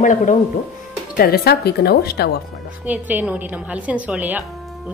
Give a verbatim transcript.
ಮಳ ಕೂಡ ಉಂಟು. ಇಷ್ಟಾದ್ರೆ ಸಾಕು. ಈಗ ನಾವು ಸ್ಟವ್ ಆಫ್ ಮಾಡುವ. ಸ್ನೇಹಿತರೆ ನೋಡಿ, ನಮ್ಮ ಹಲಸಿನ ಸೊಳ್ಳೆಯ